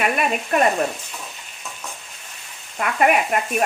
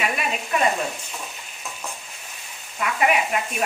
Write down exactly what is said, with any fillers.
நல்லா red colour வரும், பார்க்கவே அட்ராக்டிவா